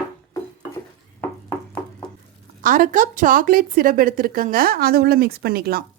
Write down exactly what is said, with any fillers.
அரை cup chocolate syrup எடுத்துருக்கேங்க, அதை உள்ளே மிக்ஸ் பண்ணிக்கலாம்.